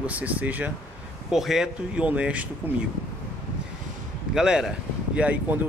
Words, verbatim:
você seja correto e honesto comigo. Galera, e aí quando